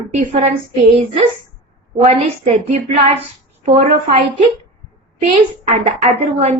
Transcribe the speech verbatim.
different phases. One is the diploid sporophytic phase and the other one